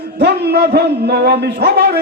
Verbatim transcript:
ধন্য ধন্য আমি সবার